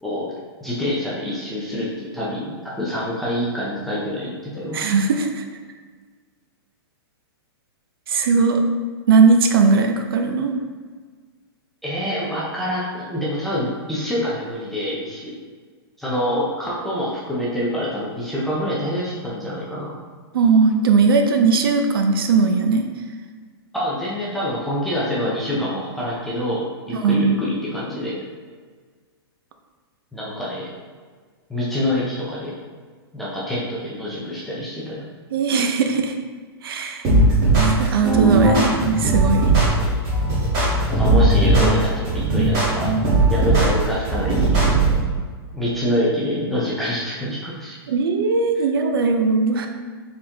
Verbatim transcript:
を自転車で一周するっていう旅に多分さんかいかにかいぐらい行ってたよ。すごい。何日間ぐらいかかるの？ええー、わからん。でも多分いっしゅうかんで無理で、一周。その、観光も含めてるから多分にしゅうかんぐらい滞在してたんじゃないかな。ああ、でも意外とにしゅうかんで済むんやね。あ、全然多分本気出せばにしゅうかんもかからんけど、ゆっくりゆっくりって感じで。なんかね、道の駅とかで、なんかテントで野宿したりしてたよ。ええアウトドアやね。すごい。まあ、もし、俺たちも行くんやったら、宿で浮かすために、道の駅で野宿してるかもしれない。ええー、嫌だよ。